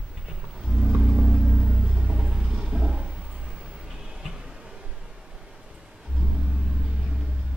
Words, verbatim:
(no speech)